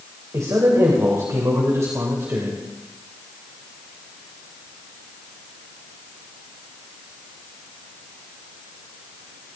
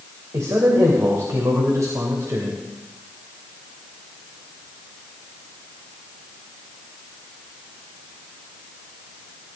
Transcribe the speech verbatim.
A sudden impulse came over the despondent student.